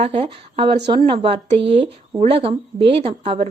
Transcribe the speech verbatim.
அவர் சொன்ன வார்த்தையே உலகம் வேதம். அவர்